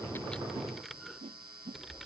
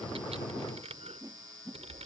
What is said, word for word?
(no speech)